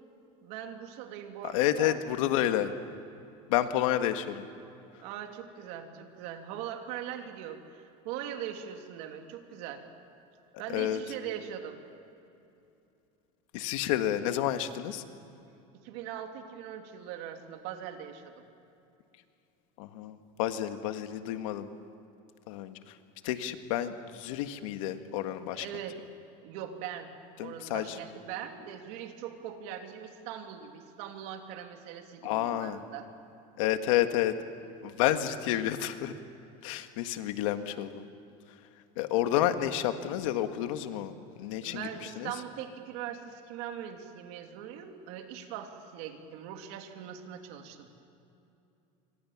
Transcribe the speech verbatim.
Ben Bursa'dayım bu arada. Evet evet, burada da öyle. Ben Polonya'da yaşıyorum. Aa, çok güzel, çok güzel. Havalar paralel gidiyor. Polonya'da yaşıyorsun demek, çok güzel. Ben de Evet. İsviçre'de yaşadım. İsviçre'de ne zaman yaşadınız? iki bin altı iki bin on üç yılları arasında Basel'de yaşadım. Aha. Basel, Basel'i duymadım daha önce. Bir tek şey, ben Zürih miydi oranın başkenti? Evet, yok Bern. Değil mi? Oranın Sadece. başkenti Bern de Zürih çok popüler. Bizim İstanbul gibi. İstanbul Ankara meselesi gibi Aa, onların da. evet evet evet. Ben Zürih diye biliyordum. Neyse, bilgilenmiş oldum. E, orada ne iş yaptınız ya da okudunuz mu? Ne için Ben gitmiştiniz? İstanbul Teknik Üniversitesi Kimya Mühendisliği mezunuyum. Ee, İş vasıtasıyla gittim. Roche ilaç firmasında çalıştım.